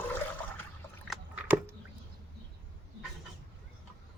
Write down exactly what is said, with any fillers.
(no speech)